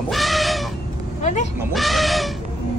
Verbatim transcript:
Mamut? Ano? Mamut?